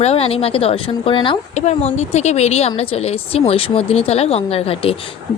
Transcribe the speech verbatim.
তোমরাও রানীমাকে দর্শন করে নাও। এবার মন্দির থেকে বেরিয়ে আমরা চলে এসেছি মহিষমর্দিনী তলার গঙ্গার ঘাটে।